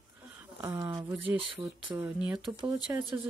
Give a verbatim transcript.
А вот здесь вот нету, получается,